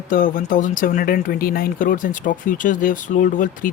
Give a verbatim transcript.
Uh, one thousand seven hundred twenty-nine crores in stock futures. They have sold worth three